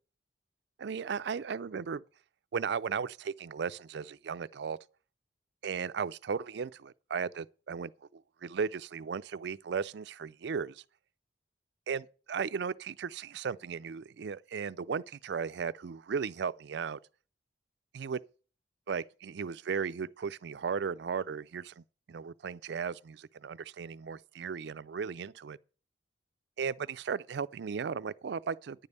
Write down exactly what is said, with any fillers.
I mean, I I I remember when I when I was taking lessons as a young adult, and I was totally into it. I had to I went r religiously once a week lessons for years, and I you know, a teacher sees something in you, yeah, and the one teacher I had who really helped me out, he would like, he he was very he would push me harder and harder. Here's some you know, we're playing jazz music and understanding more theory, and I'm really into it. And but he started helping me out. I'm like, "Well, I'd like to